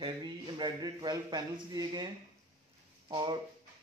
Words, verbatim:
heavy embroidery twelve panels दिए गए हैं और